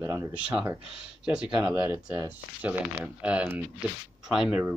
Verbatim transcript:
bit under the shower, just to kind of let it uh, fill in here. Um, the primary